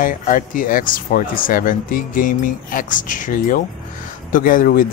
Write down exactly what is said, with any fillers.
R T X forty seventy Gaming X Trio together with